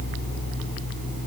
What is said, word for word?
(no speech)